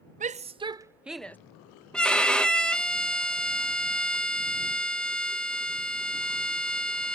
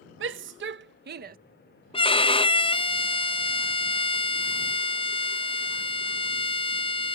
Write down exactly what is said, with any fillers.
Mister Penis.